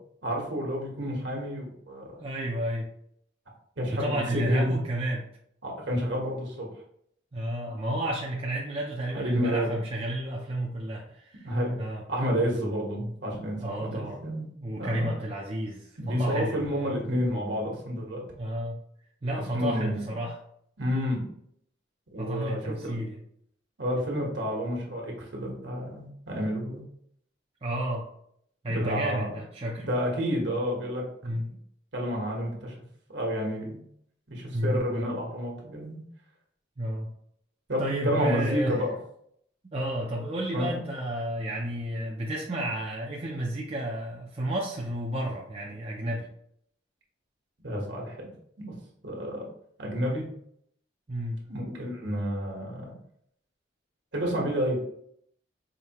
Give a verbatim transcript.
عارفه اللي هو بيكون محامي وكان ايوه ايوه. شغال وطبعا الارهاب بالسجن. والكباب. آه، كان شغال برضه الصبح. اه، ما هو عشان كان عيد ميلاده تقريبا عيد امبارح ميلاده. فمشغلين له افلامه كلها. هل- اه. احمد عز برضه عشان ننسى اه احمد عز طبعا. يعني. وكريم عبد آه، العزيز بيصوروا فطاحل. فيلم هما الاثنين مع بعض اصلا دلوقتي. اه لا، فطاحل اسمه بصراحة. امم فطاحل وشفت ال... التمثيل. آه، الفيلم بتاع اللي هو مشروع اكس ده بتاع هيعملوه. اه، هيبقى جامد بتاع ده شكله. ده اكيد اه بيقول لك مم. اتكلم عن عالم اكتشف او يعني بيشوف مم. سر بناء الاهرامات وكده. اه طب بيتكلم طيب. عن مزيكا اه بقى. آه، طب قول لي بقى ها. انت، يعني بتسمع ايه في المزيكا في مصر وبره يعني اجنبي؟ ده سؤال حلو. بص آه، اجنبي مم. ممكن آه، تحب اسمع بيلي ايليش.